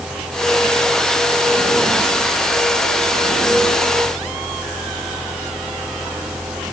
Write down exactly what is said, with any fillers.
(no speech)